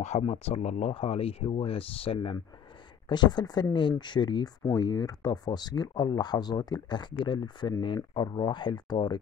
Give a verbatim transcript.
محمد صلى الله عليه وسلم. كشف الفنان شريف منير تفاصيل اللحظات الأخيرة للفنان الراحل طارق